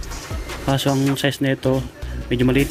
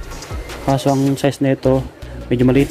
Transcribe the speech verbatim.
Kaso ang size nito medyo maliit